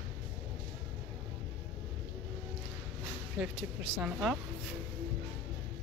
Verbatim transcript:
fifty percent off.